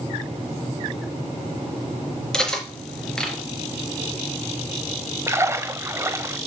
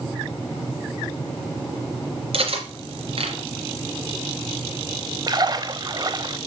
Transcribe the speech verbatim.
(no speech)